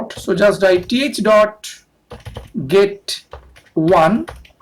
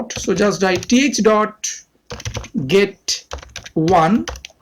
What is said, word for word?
So just write th dot get one